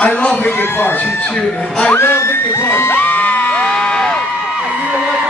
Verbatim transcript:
I love Linkin Park. I love Linkin Park.